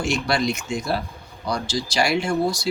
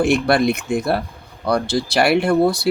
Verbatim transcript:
एक बार लिख देगा और जो चाइल्ड है वो सिर्फ